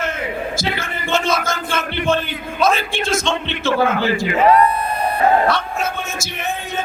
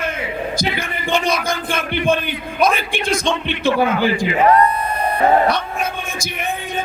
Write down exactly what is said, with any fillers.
সেখানে গণ আকাঙ্ক্ষার বিপরীত অনেক কিছু সম্পৃক্ত করা হয়েছে। আমরা বলেছি এই